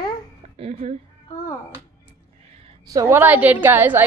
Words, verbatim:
Mm-hmm. Oh. So what I did, guys, I